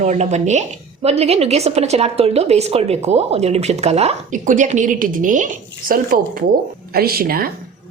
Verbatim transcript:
ನೋಡೋಣ ಬನ್ನಿ. ಮೊದಲಿಗೆ ನುಗ್ಗೆ ಸೊಪ್ಪನ್ನ ಚೆನ್ನಾಗಿ ತೊಳೆದು ಬೇಯಿಸ್ಕೊಳ್ಬೇಕು ಒಂದೆರಡು ನಿಮಿಷದ ಕಾಲ. ಈಗ ಕುದಿಯಕ್ಕೆ ನೀರಿಟ್ಟಿದ್ದೀನಿ. ಸ್ವಲ್ಪ ಉಪ್ಪು, ಅರಿಶಿನ,